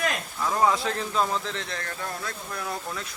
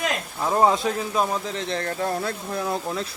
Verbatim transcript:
আরও আসে কিন্তু আমাদের এই জায়গাটা অনেক ভয়ানক, অনেক